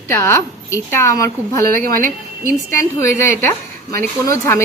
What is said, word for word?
এটা এটা আমার খুব ভালো লাগে, মানে ইনস্ট্যান্ট হয়ে যায় এটা, মানে কোনো ঝামেলা